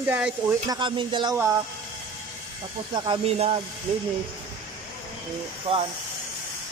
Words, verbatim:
Guys, uwi na kami dalawa. Tapos na kami naglinis. Eh, kuan.